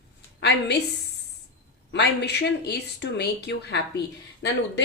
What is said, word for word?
I miss my mission is to make you happy. ನನ್ನ